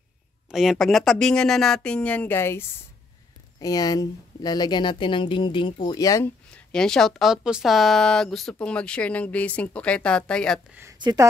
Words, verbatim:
Ayan, pag natabingan na natin yan guys, ayan, lalagyan natin ng dingding po yan. Ayan, shout out po sa gusto pong mag-share ng blessing po kay tatay. At si tatay